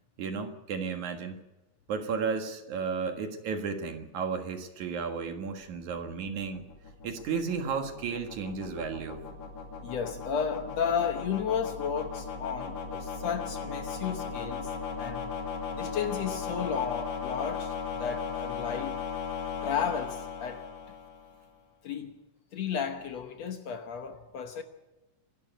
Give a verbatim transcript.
You know, can you imagine? But for us, uh, it's everything: our history, our emotions, our meaning. It's crazy how scale changes value. Yes, uh, the universe works on such massive scales, and distance is so lo- large that light travels at three three lakh kilometers per hour per second.